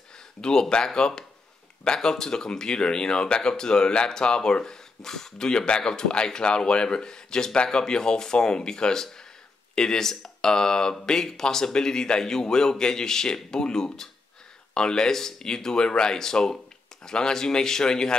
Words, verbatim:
do a backup, backup to the computer, you know, backup to the laptop, or do your backup to iCloud, whatever. Just back up your whole phone, because it is a big possibility that you will get your shit boot looped unless you do it right. So as long as you make sure and you have